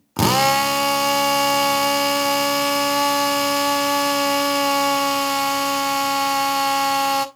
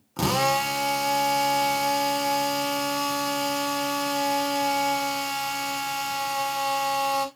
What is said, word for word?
(no speech)